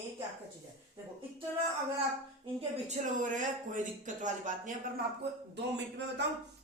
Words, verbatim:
ये क्या क्या चीज है, देखो इतना अगर आप इनके पीछे लगो रहे कोई दिक्कत वाली बात नहीं है, पर मैं आपको दो मिनट में बताऊं